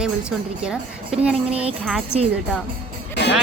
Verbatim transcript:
വിളിച്ചുകൊണ്ടിരിക്കുകയാണ്. പിന്നെ ഞാൻ ഇങ്ങനെ ക്യാച്ച് ചെയ്തു കേട്ടോ.